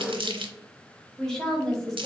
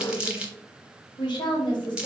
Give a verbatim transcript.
We shall necessarily